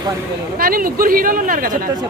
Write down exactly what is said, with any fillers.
కానీ ముగ్గురు హీరోలు ఉన్నారు కదా.